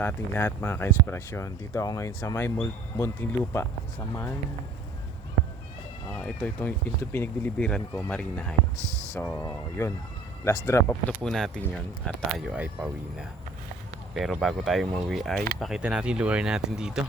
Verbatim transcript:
ating lahat mga ka-inspirasyon. Dito ako ngayon sa may Muntinlupa sa may uh, ito, ito, ito pinagdeliveran ko, Marina Heights. So yun, last drop up na po natin yun at tayo ay pauwi na. Pero bago tayo umuwi ay pakita natin lugar natin dito.